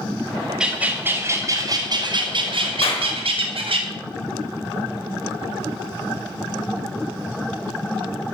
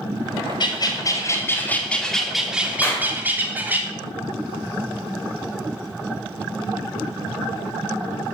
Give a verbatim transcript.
(no speech)